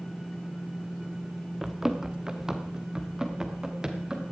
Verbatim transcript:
(no speech)